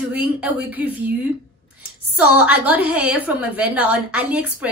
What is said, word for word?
doing a wig review. So I got hair from a vendor on AliExpress.